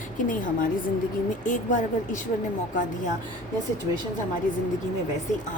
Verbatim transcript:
कि नहीं, हमारी ज़िंदगी में एक बार अगर ईश्वर ने मौका दिया या सिचुएशंस हमारी ज़िंदगी में वैसे ही